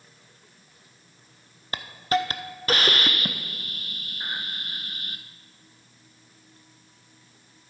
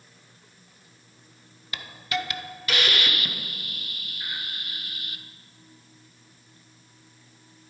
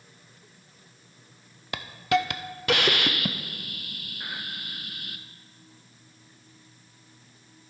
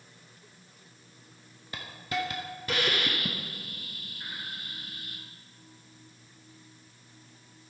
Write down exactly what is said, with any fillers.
(no speech)